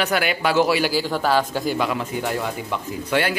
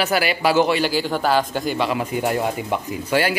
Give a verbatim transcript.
Sa rep, bago ko ilagay ito sa taas kasi baka masira yung ating vaccine. So yan.